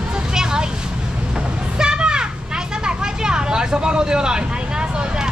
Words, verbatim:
这边而已。三百，来三百块就好了。来，三百块丢来。来，你跟他说一下。